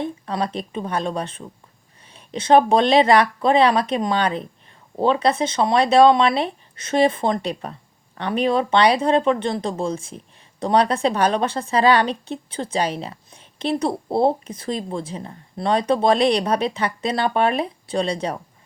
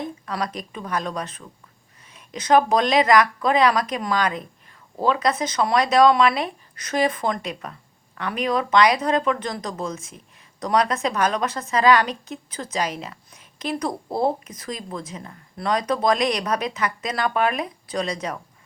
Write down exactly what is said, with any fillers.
আমাকে একটু ভালোবাসুক। এসব বললে রাগ করে আমাকে মারে। ওর কাছে সময় দেওয়া মানে শুয়ে ফোন টেপা। আমি ওর পায়ে ধরে পর্যন্ত বলছি, তোমার কাছে ভালোবাসা ছাড়া আমি কিচ্ছু চাই না। কিন্তু ও কিছুই বোঝে না। নয়তো বলে, এভাবে থাকতে না পারলে চলে যাও।